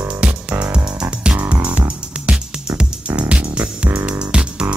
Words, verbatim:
(no speech)